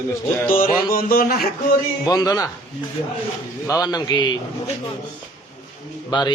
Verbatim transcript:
বন্দনা বাবার নাম কি? বাড়ি